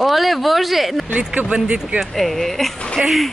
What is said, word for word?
Оле, Боже! Литка бандитка. Е.